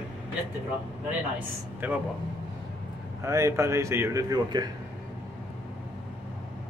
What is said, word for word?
Jättebra, very nice. Det var bra. Här är Paris i ljudet vi åker.